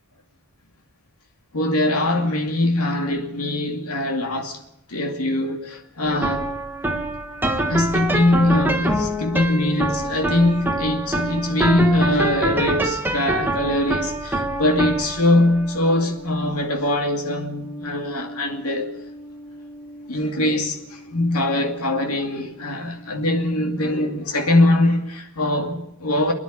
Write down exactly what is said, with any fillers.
Oh, there are many. Uh, let me uh, last a few. Uh, skipping, uh, skipping meals. I think it's it's will uh, raise ca- calories, but it show, shows uh, metabolism uh, and increase cover, covering. Uh, then then second one, uh, over